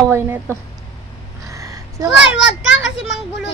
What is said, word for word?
Away na ito. So, hoy, wag ka kasi manggulo.